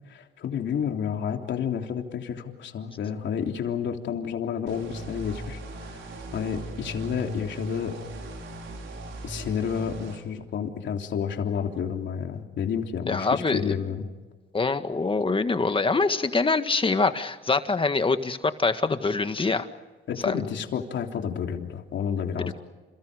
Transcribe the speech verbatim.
Çok iyi bilmiyorum ya. Hayat bence nefret etmek için çok kısa. Ve hani iki bin on dörtten bu zamana kadar on bir sene geçmiş. Hani içinde yaşadığı siniri ve mutsuzluktan kendisine başarılar diliyorum ben ya. Ne diyeyim ki ya? Ya Başka hiçbir şey abi diyemiyorum. o, o öyle bir olay ama işte genel bir şey var. Zaten hani o Discord tayfa da bölündü ya. Ve tabii Sen Discord tayfa da bölündü. Onun da benim biraz